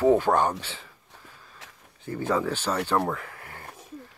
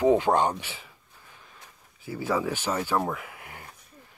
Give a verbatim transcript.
bullfrogs. See if he's on this side somewhere.